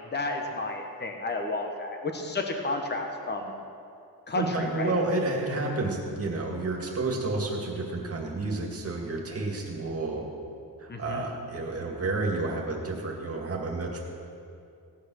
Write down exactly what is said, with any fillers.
That is my thing. I love that, which is such a contrast from country. Right? Well, it, it happens, you know, you're exposed to all sorts of different kind of music, so your taste will, mm-hmm. uh, it'll, it'll vary. You'll have a different, you'll have a much